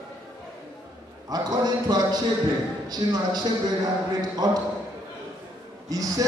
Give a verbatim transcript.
According to Achebe, Chinua Achebe, a great author, he said,